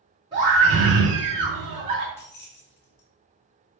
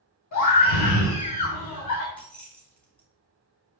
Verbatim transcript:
(no speech)